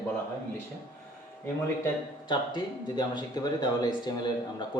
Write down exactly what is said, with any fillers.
বলা হয় ইংলিশে। এই মৌলিকটা চারটি যদি আমরা শিখতে পারি তাহলে এইচটিএমএল এর আমরা